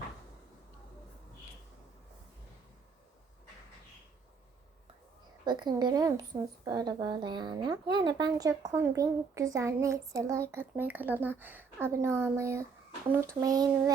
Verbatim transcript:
Bakın görüyor musunuz? Böyle böyle yani. Yani bence kombin güzel. Neyse like atmayı, kanala abone olmayı unutmayın ve